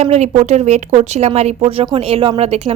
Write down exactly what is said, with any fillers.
আমরা রিপোর্টের ওয়েট করছিলাম আর রিপোর্ট যখন এলো আমরা দেখলাম